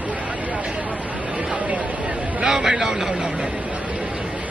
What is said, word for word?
लाओ भाई लाओ लाओ लाओ लाओ